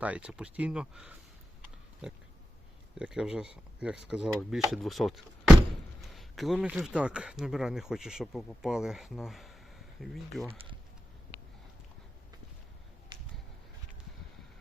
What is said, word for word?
катається постійно. Як, як я вже як сказав, більше двохсот кілометрів. Так, номера не хочу, щоб попали на відео.